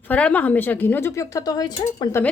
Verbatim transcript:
ફરાળમાં હંમેશા ઘીનો જ ઉપયોગ થતો હોય છે, પણ તમે